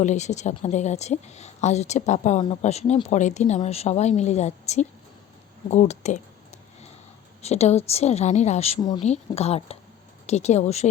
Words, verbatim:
চলে এসেছি আপনাদের কাছে। আজ হচ্ছে পাপার অন্নপ্রাশনের পরের দিন আমরা সবাই মিলে যাচ্ছি ঘুরতে। সেটা হচ্ছে রানী রাসমণির ঘাট। কে কে অবশ্যই